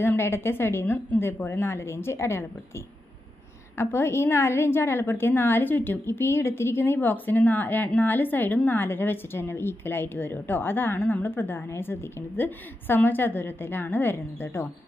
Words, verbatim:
നമ്മുടെ ഇടത്തെ സൈഡിൽ നിന്നും ഇതേപോലെ നാലര ഇഞ്ച് അടയാളപ്പെടുത്തി. അപ്പോൾ ഈ നാലര ഇഞ്ച് അടയാളപ്പെടുത്തിയ നാല് ചുറ്റും ഇപ്പോൾ ഈ എടുത്തിരിക്കുന്ന ഈ ബോക്സിന് നാല് സൈഡും നാലര വെച്ചിട്ട് തന്നെ ഈക്വലായിട്ട് വരും കേട്ടോ. അതാണ് നമ്മൾ പ്രധാനമായി ശ്രദ്ധിക്കേണ്ടത്. സമചതുരത്തിലാണ് വരുന്നത് കേട്ടോ.